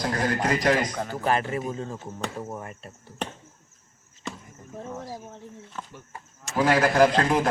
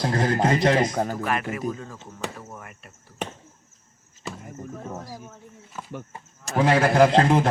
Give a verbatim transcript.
त्रेचाळीस तू काढ रे बोलू नको मग तो वाट टाकतो. पुन्हा एकदा खराब चेंडू होता.